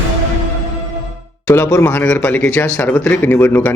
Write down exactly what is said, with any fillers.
सोलापूर महानगरपालिकेच्या सार्वत्रिक निवडणुकांनी